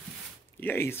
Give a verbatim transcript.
E é isso.